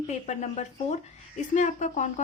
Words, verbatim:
Paper number four. इसमें आपका कौन कौन